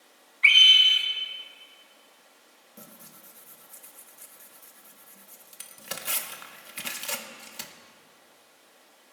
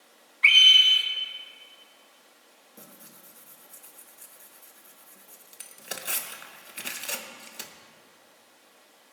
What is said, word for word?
(no speech)